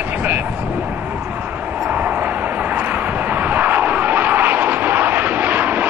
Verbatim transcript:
Defense.